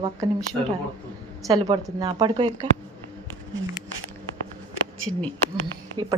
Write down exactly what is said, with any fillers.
ఒక్క నిమిషం రా, చలి పడుతుంది. పడుకో ఎక్క చిన్ని. ఇప్పుడు